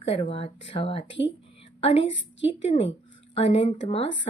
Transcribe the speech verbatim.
કરવા થવાથી અને ચિત્તને અનંતમાં